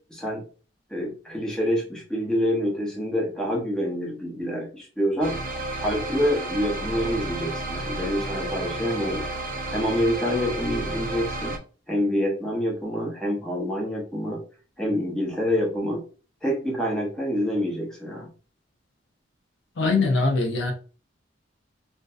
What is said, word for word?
sen, eee, klişeleşmiş bilgilerin ötesinde daha güvenilir bilgiler istiyorsan farklı yapımları izleyeceksin. Benim sana tavsiyem o. Hem Amerikan yapımı izleyeceksin, hem Vietnam yapımı, hem Alman yapımı, hem İngiltere yapımı. Tek bir kaynaktan izlemeyeceksin ha. Aynen abi ya.